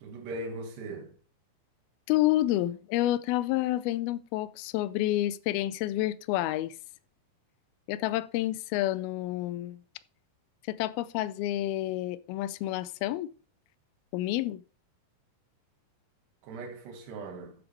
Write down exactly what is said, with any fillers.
Tudo bem, e você? Tudo. Eu estava vendo um pouco sobre experiências virtuais. Eu estava pensando, você topa fazer uma simulação comigo? Como é que funciona?